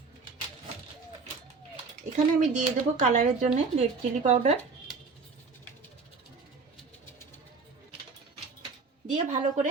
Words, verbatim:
এখানে আমি দিয়ে দেবো কালারের জন্য রেড চিলি পাউডার, দিয়ে ভালো করে